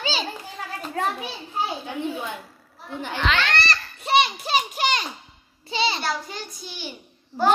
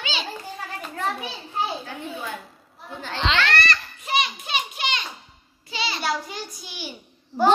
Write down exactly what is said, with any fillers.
Robin, terima kasih. Robin, hey. Dan jual. Guna. Ah, King, King, King. King. 老师请。